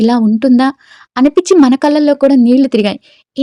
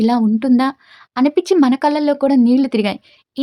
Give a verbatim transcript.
ఇలా ఉంటుందా అనిపించి మన కళ్ళల్లో కూడా నీళ్లు తిరిగాయి.